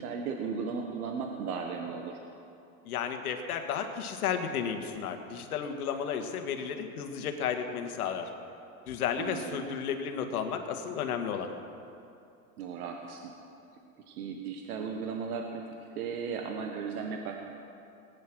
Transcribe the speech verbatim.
Dijitalde uygulama kullanmak mı daha verimli olur? Yani defter daha kişisel bir deneyim sunar. Dijital uygulamalar ise verileri hızlıca kaydetmeni sağlar. Düzenli ve sürdürülebilir not almak asıl önemli olan. Doğru, haklısın. Peki dijital uygulamalar pratikte ama gözlem yapar.